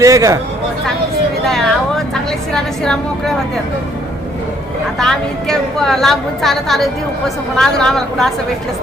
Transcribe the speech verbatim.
ते का चांगली सुविधा आहे. अहो चांगले शिराने शिरा मोकळे होते. आता आम्ही इतके लांबून चालत आलो ती उपसम पण अजून आम्हाला कुठं असं भेटलंच